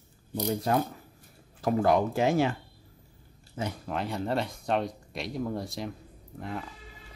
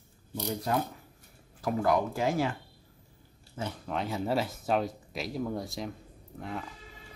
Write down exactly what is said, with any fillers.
Một viên sống không độ cháy nha. Đây ngoại hình ở đây soi kỹ cho mọi người xem đó.